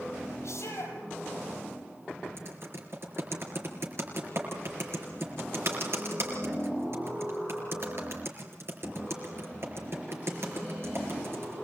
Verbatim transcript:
(no speech)